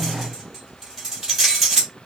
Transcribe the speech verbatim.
(no speech)